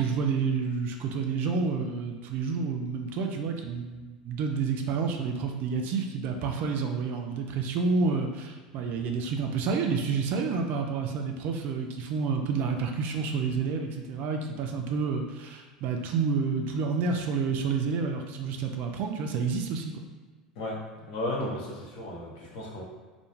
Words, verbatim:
Je vois des, je côtoie des gens euh, tous les jours, même toi, tu vois, qui donnent des expériences sur des profs négatifs qui bah, parfois les envoient en dépression. Il euh, bah, y, y a des trucs un peu sérieux, des sujets sérieux hein, par rapport à ça, des profs euh, qui font un peu de la répercussion sur les élèves, et cetera, qui passent un peu euh, bah, tout, euh, tout leur nerf sur, le, sur les élèves alors qu'ils sont juste là pour apprendre, tu vois, ça existe aussi, quoi. Ouais, ouais, non, mais ça c'est sûr. Puis je pense qu'en